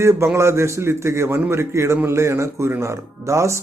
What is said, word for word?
பங்களாதேஷில் இத்தகைய வன்முறைக்கு இடமில்லை என கூறினார். தாஸ்